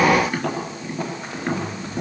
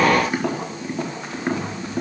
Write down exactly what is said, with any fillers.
(no speech)